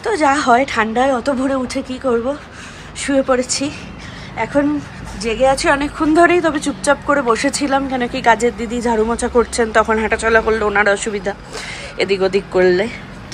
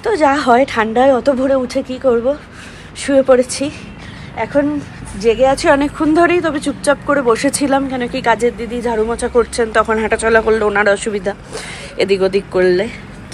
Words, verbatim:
তো যা হয়, ঠান্ডায় অত ভোরে উঠে কি করব, শুয়ে পড়েছি। এখন জেগে আছি অনেকক্ষণ ধরেই, তবে চুপচাপ করে বসেছিলাম, কেন কি কাজের দিদি ঝাড়ু মোছা করছেন, তখন হাঁটাচলা করলে ওনার অসুবিধা, এদিক ওদিক করলে।